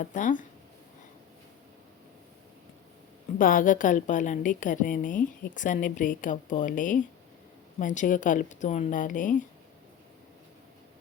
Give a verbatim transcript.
తర్వాత బాగా కలపాలండి కర్రీని. ఎగ్స్ అన్నీ బ్రేక్ అవ్వాలి, మంచిగా కలుపుతూ ఉండాలి.